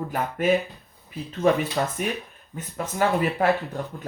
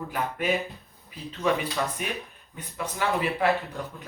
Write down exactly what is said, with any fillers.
de la paix, puis tout va bien se passer. Mais cette personne-là ne revient pas avec le drapeau de la